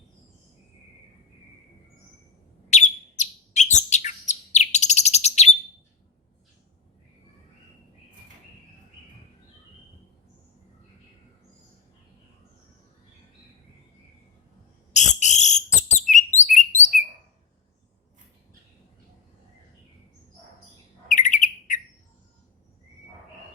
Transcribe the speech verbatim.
(no speech)